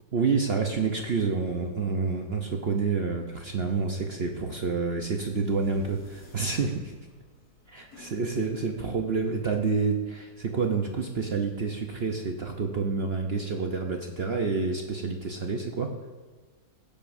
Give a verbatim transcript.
Oui, ça reste une excuse. On, on- on se connaît euh, pertinemment. On sait que c'est pour se, essayer de se dédouaner un peu. C'est c'est- c'est- c'est le problème. Et t'as des... C'est quoi? Donc, du coup, spécialité sucrée, c'est tarte aux pommes, meringuée, sirop d'érable, et cetera. Et spécialité salée, c'est quoi?